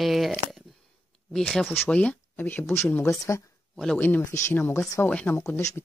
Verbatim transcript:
بيخافوا شويه، ما بيحبوش المجازفه، ولو ان ما فيش هنا مجازفه واحنا ما كناش